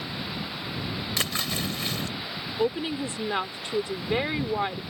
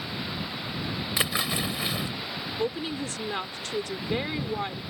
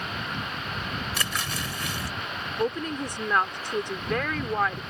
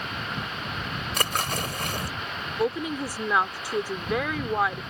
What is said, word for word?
opening his mouth towards a very wide